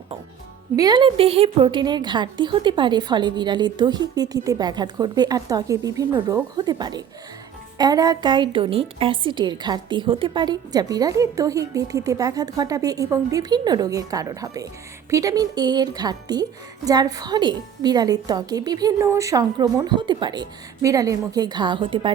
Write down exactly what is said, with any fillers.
বিড়ালের দেহে প্রোটিনের ঘাটতি হতে পারে, ফলে বিড়ালের দৈহিক বৃদ্ধিতে ব্যাঘাত ঘটবে আর ত্বকে বিভিন্ন রোগ হতে পারে। অ্যারাকাইডোনিক অ্যাসিডের ঘাটতি হতে পারে, যা বিড়ালের দৈহিক বৃদ্ধিতে ব্যাঘাত ঘটাবে এবং বিভিন্ন রোগের কারণ হবে। ভিটামিন এ এর ঘাটতি, যার ফলে বিড়ালের ত্বকে বিভিন্ন সংক্রমণ হতে পারে। বিড়ালের মুখে ঘা হতে পারে।